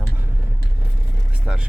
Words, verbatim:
старший.